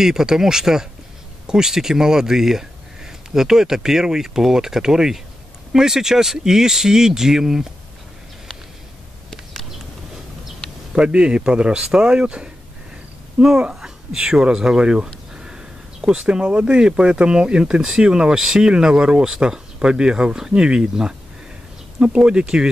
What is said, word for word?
И потому что кустики молодые. Зато это первый плод, который мы сейчас и съедим. Побеги подрастают. Но, еще раз говорю, кусты молодые, поэтому интенсивного, сильного роста побегов не видно. Но плодики везде.